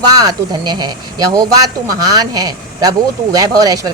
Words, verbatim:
यहोवा तू धन्य है, यहोवा तू महान है, प्रभु तू वैभव और ऐश्वर्य